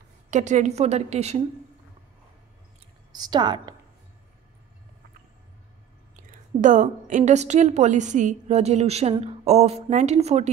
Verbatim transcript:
Get ready for the dictation. Start. The Industrial Policy Resolution of nineteen forty